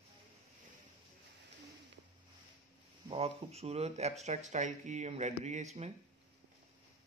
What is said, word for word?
बहुत खूबसूरत abstract style की एम्ब्रॉयडरी है इसमें।